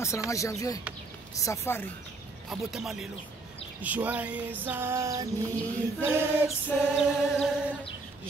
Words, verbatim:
Salanga janvier safari abotama lelo joyeux anniversaire